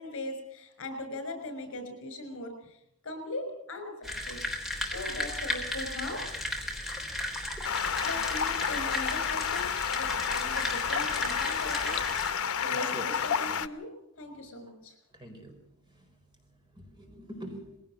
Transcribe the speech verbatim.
ways, and together they make education more complete and effective. So that's helpful now. Let's move to another question that is a different content topic. So let's Yes. discuss it continue. Thank you so much. Thank you.